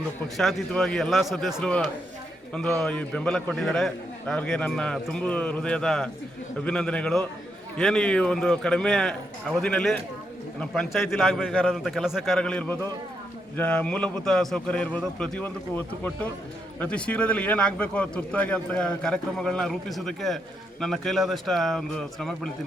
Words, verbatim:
ಒಂದು ಪಕ್ಷಾತೀತವಾಗಿ ಎಲ್ಲ ಸದಸ್ಯರು ಒಂದು ಈ ಬೆಂಬಲ ಕೊಟ್ಟಿದ್ದಾರೆ. ಅವ್ರಿಗೆ ನನ್ನ ತುಂಬು ಹೃದಯದ ಅಭಿನಂದನೆಗಳು. ಏನು ಈ ಒಂದು ಕಡಿಮೆ ಅವಧಿನಲ್ಲಿ ನಮ್ಮ ಪಂಚಾಯತಿಲಿ ಆಗಬೇಕಾದಂಥ ಕೆಲಸ ಕಾರ್ಯಗಳಿರ್ಬೋದು, ಮೂಲಭೂತ ಸೌಕರ್ಯ ಇರ್ಬೋದು, ಪ್ರತಿಯೊಂದಕ್ಕೂ ಒತ್ತು ಕೊಟ್ಟು ಅತಿ ಶೀಘ್ರದಲ್ಲಿ ಏನಾಗಬೇಕು ತುರ್ತಾಗಿ ಅಂತ ಕಾರ್ಯಕ್ರಮಗಳನ್ನ ರೂಪಿಸೋದಕ್ಕೆ ನನ್ನ ಕೈಲಾದಷ್ಟು ಒಂದು ಶ್ರಮ ಬೀಳ್ತೀನಿ.